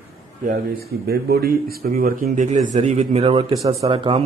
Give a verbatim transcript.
ये आगे इसकी बैक बॉडी, इस पे भी वर्किंग देख ले, जरी विद मिरर वर्क के साथ सारा काम